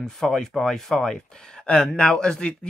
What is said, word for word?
five by five. Um, now, as the